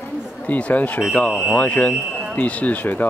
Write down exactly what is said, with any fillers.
第三水道黄汉轩，第四水道。